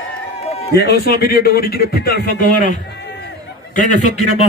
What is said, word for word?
Ya, usah video dong di kita pitar fagawara. Kaya fakina